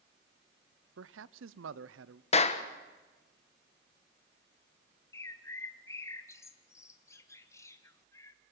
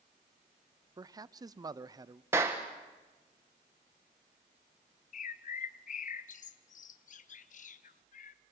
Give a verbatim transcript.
Perhaps his mother had a...